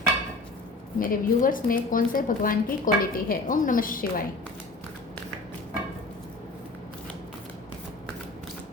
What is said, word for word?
मेरे व्यूवर्स में कौन से भगवान की क्वालिटी है? ओम नमः शिवाय।